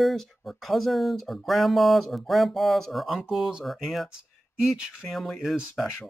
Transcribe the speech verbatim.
or cousins or grandmas or grandpas or uncles or aunts. Each family is special.